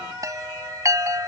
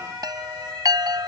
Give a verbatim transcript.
(no speech)